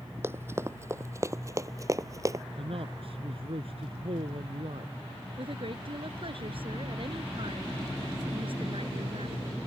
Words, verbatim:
An ox was roasted whole and ripe. With a great deal of pleasure, sir, at any time, said Mister Knightley.